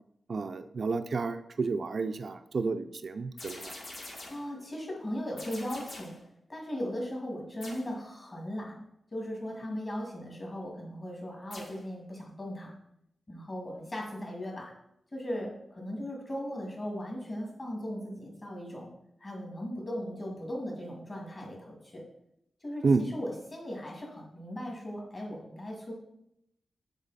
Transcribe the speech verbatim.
呃，聊聊天儿，出去玩儿一下，做做旅行，怎么样？啊，其实朋友也会邀请，但是有的时候我真的很懒，就是说他们邀请的时候，我可能会说啊，我最近不想动弹，然后我们下次再约吧。就是可能就是周末的时候，完全放纵自己到一种，哎，我能不动就不动的这种状态里头去。就是其实嗯。我心里还是很明白说，哎，我应该出